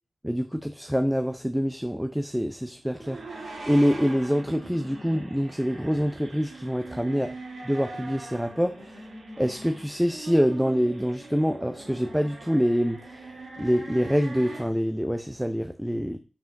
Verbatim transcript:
Mais du coup, toi, tu serais amené à avoir ces deux missions. OK, c'est c'est super clair et les et les entreprises, du coup, donc c'est les grosses entreprises qui vont être amenées à devoir publier ces rapports. Est-ce que tu sais si, heu, dans les dans justement alors parce que j'ai pas du tout les les les règles de enfin les les ouais, c'est ça, les r les